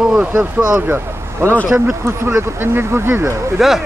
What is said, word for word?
Sen su alacağız. Ona sen bir kursu bile kutlanır gözüyle.